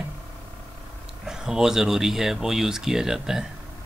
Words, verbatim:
वो ज़रूरी है, वो यूज़ किया जाता है।